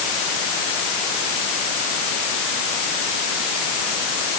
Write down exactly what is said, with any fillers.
(no speech)